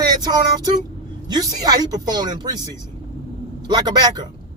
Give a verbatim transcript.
head torn off too? You see how he performed in preseason. Like a backup.